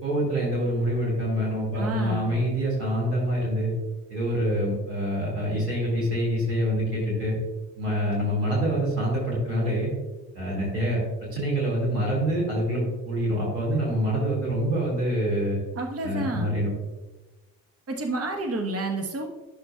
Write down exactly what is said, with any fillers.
கோவத்துல எந்த ஒரு முடிவும் எடுக்காம நம்ம ப ஆ. அமைதியா சாந்தமா இருந்து, ஏதோ ஒரு அ இசைகள் இசை இசைய வந்து கேட்டுட்டு, ம நம்ம மனத வந்து சாந்தப்படுத்தினாலே, அ நெறைய பிரச்சனைகள வந்து மறந்து அதுக்குள்ள மூழ்கிருவோம். அப்ப வந்து நம்ம மனது வந்து ரொம்ப வந்து அ அவ்வளதான். மாறிடும். வச்சு மாறிடும்ல. அந்த சூப்